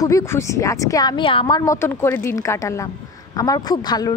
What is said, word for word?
খুবই খুশি আজকে আমি আমার মতন করে দিন কাটালাম, আমার খুব ভালো